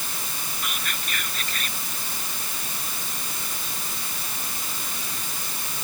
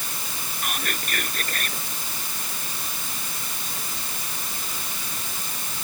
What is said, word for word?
New, new game.